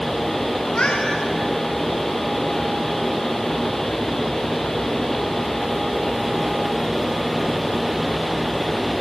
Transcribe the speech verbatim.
(no speech)